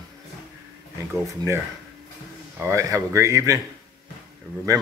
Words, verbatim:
and go from there. All right, have a great evening. And remember,